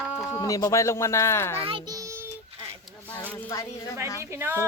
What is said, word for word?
มันนี่บ่ไปลงมาหน้าสบายดีสบายดีสบายดีพี่น้อง